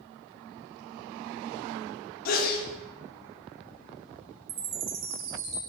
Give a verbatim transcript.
(no speech)